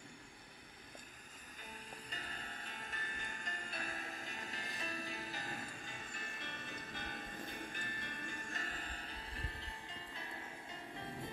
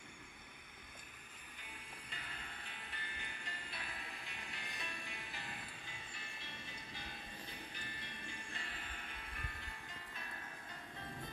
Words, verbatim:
(no speech)